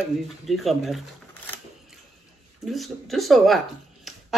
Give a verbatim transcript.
You, you come back. This, this all right.